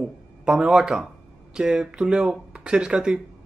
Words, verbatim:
Πάμε ΟΑΚΑ. Και του λέω, ξέρεις κάτι,